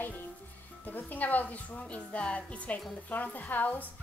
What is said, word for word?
lighting. The good thing about this room is that it's like on the front of the house,